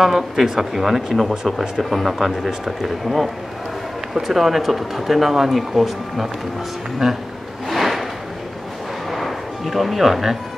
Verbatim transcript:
あのっていう作品はね、昨日ご紹介してこんな感じでしたけれども、こちらはねちょっと縦長にこうなってますよね。色味はね